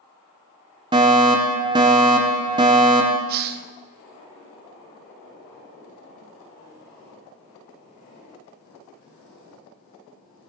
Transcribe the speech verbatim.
(no speech)